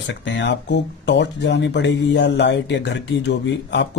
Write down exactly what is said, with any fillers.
सकते हैं। आपको टॉर्च जलानी पड़ेगी या लाइट या घर की जो भी आपको